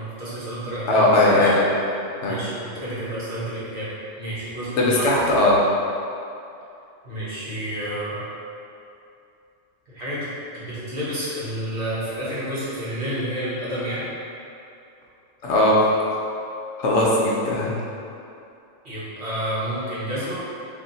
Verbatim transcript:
التصوير استخدمت طريقه اه، تانية. ايوه ايوه. ايوه. ماشي، انت كده كده استخدمت الامكان. ماشي، جزء من الجزء لبستحت الاول. اه. ماشي. آه، الحاجه دي بتتلبس في ال... في اخر الجزء، في الرجلين اللي هي القدم يعني. اه، خلاص جبتها. يبقى ممكن جزمه.